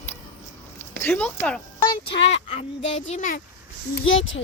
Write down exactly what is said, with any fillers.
대박 달아. 잘 안 되지만 이게 제일